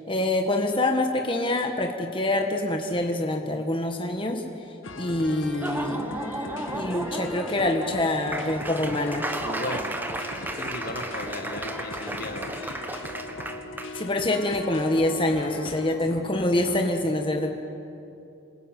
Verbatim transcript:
Eh, cuando estaba más pequeña practiqué artes marciales durante algunos años y, y lucha, creo que era lucha grecorromana. Sí, por eso ya tiene como diez años, o sea, ya tengo como diez años sin hacer deporte.